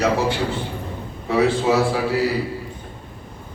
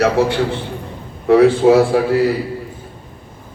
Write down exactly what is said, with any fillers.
या पक्ष प्रवेश सोहळ्यासाठी